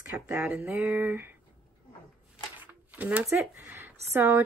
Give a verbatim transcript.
kept that in there. And that's it. So